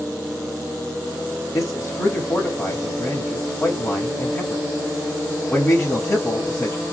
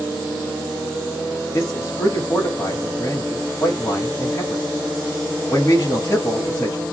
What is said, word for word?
This is further fortified with branches, white lime, and pepper. One regional tipple is such